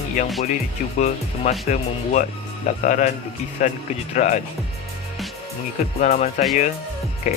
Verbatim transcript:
yang boleh dicuba semasa membuat lakaran lukisan kejuteraan. Mengikut pengalaman saya, K